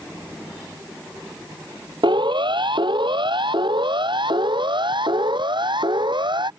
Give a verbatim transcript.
(no speech)